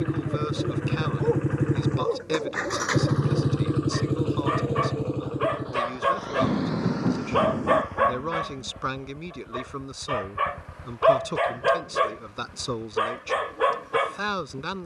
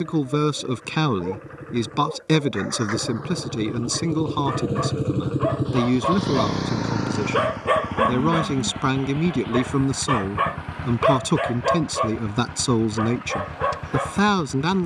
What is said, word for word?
typical verse of Cowley is but evidence of the simplicity and single-heartedness of the man. They used little art in composition. Their writing sprang immediately from the soul and partook intensely of that soul's nature. The thousand and